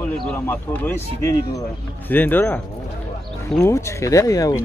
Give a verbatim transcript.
Le dura mato doi, sideni dura. Sideni dura? Uch, خیلی